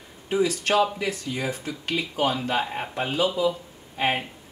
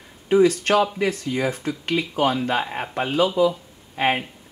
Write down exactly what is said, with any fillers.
To stop this, you have to click on the Apple logo and